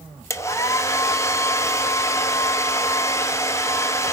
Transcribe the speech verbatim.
(no speech)